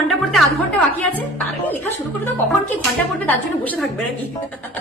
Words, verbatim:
ঘন্টা পড়তে আধ ঘন্টা বাকি আছে, তার আগে লেখা শুরু করে দাও। কখন কি ঘন্টা পড়বে তার জন্য বসে থাকবে নাকি?